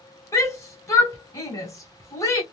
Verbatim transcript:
Mister Penis, please.